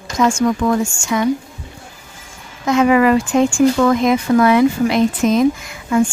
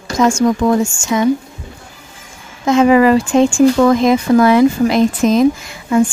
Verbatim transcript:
Plasma ball is ten. They have a rotating ball here for nine from eighteen, and